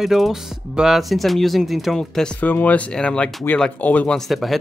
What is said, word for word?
those, but since I'm using the internal test firmwares and I'm like we're like always one step ahead,